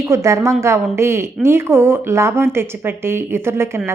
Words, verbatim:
నీకు ధర్మంగా ఉండి నీకు లాభం తెచ్చిపెట్టి ఇతరులకి